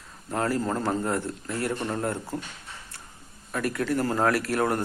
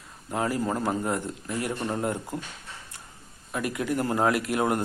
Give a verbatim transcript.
நாளையும் போனால் மங்காது, நெய்யறக்கும் நல்லா இருக்கும். அடிக்கடி நம்ம நாளைக்கு கீழே விழுந்த